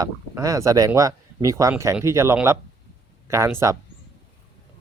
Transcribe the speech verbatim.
แสดงว่ามีความแข็งที่จะรองรับการสับ